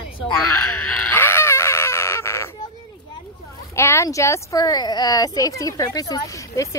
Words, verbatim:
So ah! And just for uh, safety purposes, this is